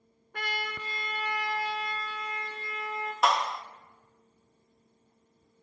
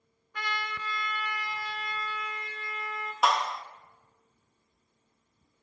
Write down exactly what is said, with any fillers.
(no speech)